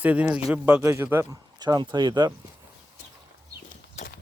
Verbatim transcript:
İstediğiniz gibi bagajı da çantayı da